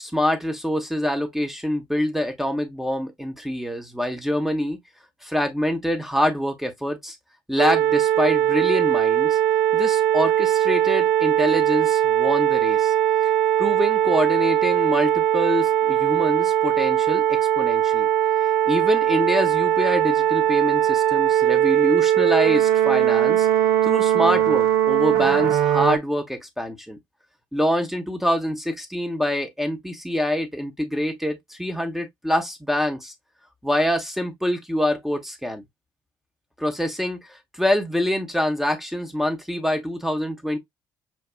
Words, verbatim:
smart resources allocation built the atomic bomb in three years, while Germany, fragmented hard work efforts, lagged despite brilliant minds. This orchestrated intelligence won the race, proving coordinating multiple humans' potential exponentially. Even India's U P I digital payment systems revolutionized finance through smart work over banks' hard work expansion. Launched in two thousand sixteen by N P C I, it integrated three hundred plus banks via simple Q R code scan, processing twelve billion transactions monthly by two thousand twenty.